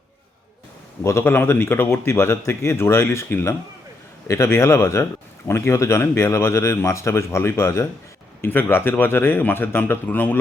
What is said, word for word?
গতকাল আমাদের নিকটবর্তী বাজার থেকে জোড়া ইলিশ কিনলাম। এটা বেহালা বাজার, অনেকেই হয়তো জানেন বেহালা বাজারের মাছটা বেশ ভালোই পাওয়া যায়। ইনফ্যাক্ট রাতের বাজারে মাছের দামটা তুলনামূলক